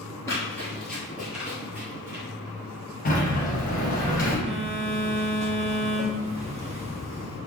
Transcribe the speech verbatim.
(no speech)